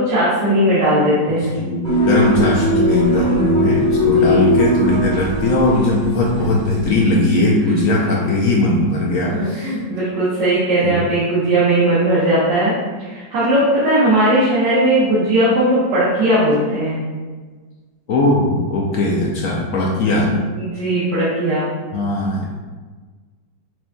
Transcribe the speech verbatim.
चाशनी में डाल देते हैं। गर्म चाशनी में एकदम इसको डाल के थोड़ी देर रख दिया और मुझे बहुत बहुत बेहतरीन लगी। एक गुजिया खा के ही मन भर गया। बिल्कुल सही कह रहे हैं आप, एक गुजिया में ही मन भर जाता है। हम लोग पता है हमारे शहर में गुजिया को तो पड़किया बोलते हैं। ओह ओके, अच्छा, पड़किया। जी, पड़किया। हाँ